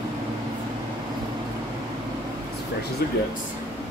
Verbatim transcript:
As fresh as it gets.